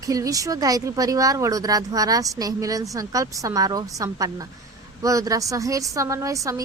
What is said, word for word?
અખિલ વિશ્વ ગાયત્રી પરિવાર વડોદરા દ્વારા સ્નેહ મિલન સંકલ્પ સમારોહ સંપન્ન. વડોદરા શહેર સમન્વય સમિતિ